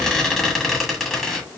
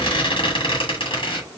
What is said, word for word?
(no speech)